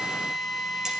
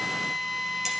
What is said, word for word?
(no speech)